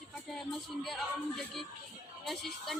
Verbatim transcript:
Si Paterno, hindi ako nung jagi resistant